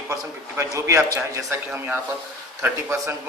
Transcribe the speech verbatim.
percent fifty five जो भी आप चाहें, जैसा कि हम यहाँ पर थर्टी परसेंट